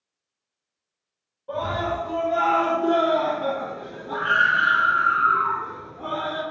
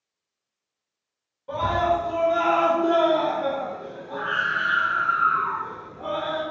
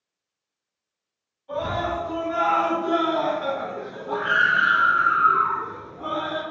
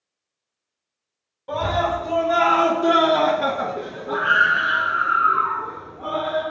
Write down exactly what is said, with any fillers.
Astronauta!